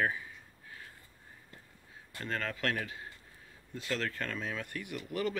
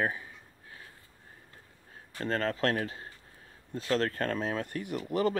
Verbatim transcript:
And then I planted this other kind of mammoth. He's a little bit